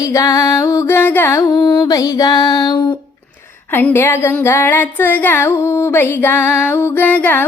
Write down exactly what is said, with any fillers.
गाऊ ग गाऊ बाई गाऊ, हंड्या गंगाळाचं गाऊ बाई गाऊ ग गाऊ.